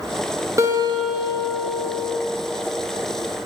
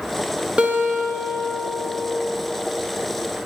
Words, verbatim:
(no speech)